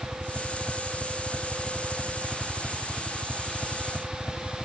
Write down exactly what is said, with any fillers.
(no speech)